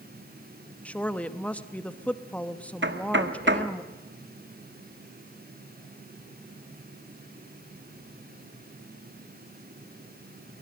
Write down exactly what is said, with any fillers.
Surely it must be the footfall of some large animal.